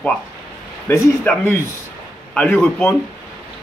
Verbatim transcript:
quoi. Mais si tu t'amuses à lui répondre,